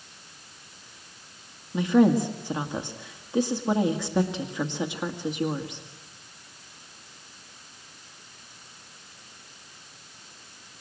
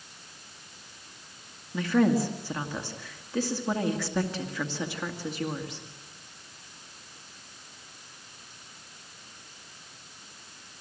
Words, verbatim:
"My friends," said Athos, "this is what I expected from such hearts as yours."